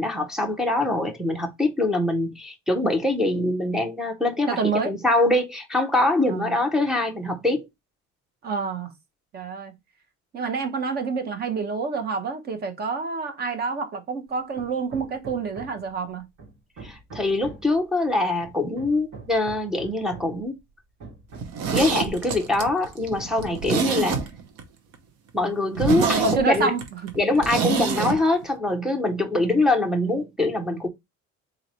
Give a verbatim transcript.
đã họp xong cái đó rồi thì mình họp tiếp luôn là mình chuẩn bị cái gì, mình đang uh, lên kế Cho hoạch tuần gì cho mới. tuần sau đi, không có dừng ở Ờ. đó, thứ hai mình họp tiếp. Ờ, trời ơi. Nhưng mà nếu em có nói về cái việc là hay bị lố giờ họp á, thì phải có ai đó hoặc là có có cái luôn có một cái tool để giới hạn giờ họp mà. Thì lúc trước á, là cũng ờ, dạng như là cũng giới hạn được cái việc đó, nhưng mà sau này kiểu như là mọi người cứ Còn chưa nói dành xong. dạ đúng rồi, ai cũng dành nói hết, xong rồi cứ mình chuẩn bị đứng lên là mình muốn kiểu là mình cũng